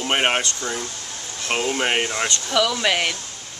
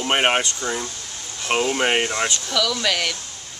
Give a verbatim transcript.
Homemade ice cream. Homemade ice cream. Homemade.